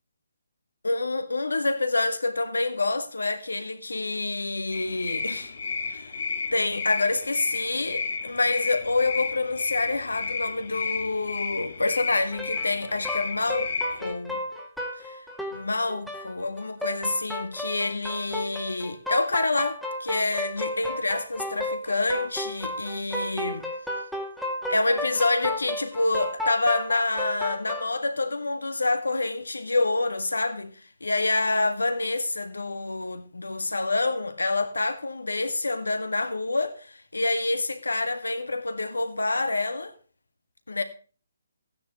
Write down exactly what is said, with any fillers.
Um, um dos episódios que eu também gosto é aquele que tem. Agora eu esqueci, mas eu- ou eu vou pronunciar errado o nome do personagem que tem. Acho que é Malco. Malco, alguma coisa assim, que ele é o cara lá que é, de, entre aspas, traficante e é um episódio que, tipo, tava na, na moda todo mundo usar corrente de ouro, sabe? E aí a Vanessa do, do salão, ela tá com um desse andando na rua, e aí esse cara vem pra poder roubar ela, né?